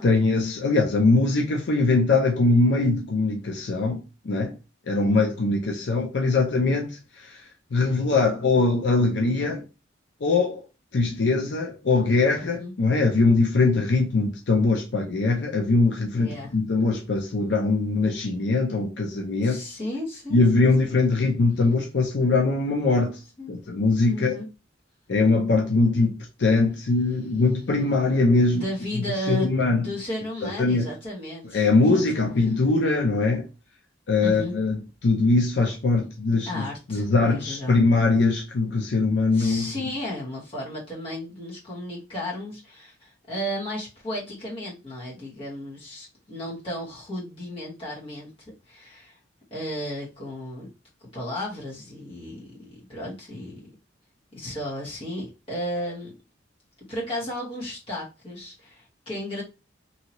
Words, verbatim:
tem esse. Aliás, a música foi inventada como meio de comunicação, não é? Era um meio de comunicação para exatamente revelar ou alegria, ou tristeza, ou guerra, não é? Havia um diferente ritmo de tambores para a guerra, havia um diferente yeah. ritmo de tambores para celebrar um nascimento ou um casamento, sim, sim, e havia um diferente ritmo de tambores para celebrar uma morte. Portanto, a música uhum. é uma parte muito importante, muito primária mesmo da vida do ser humano. Do ser humano, exatamente. exatamente. É a música, a pintura, não é? Uhum. Uh, tudo isso faz parte das, arte, das artes primárias que, que o ser humano... Sim, é uma forma também de nos comunicarmos uh, mais poeticamente, não é? Digamos, não tão rudimentarmente, uh, com, com palavras e pronto, e, e só assim. Uh, por acaso há alguns destaques que é engraçado.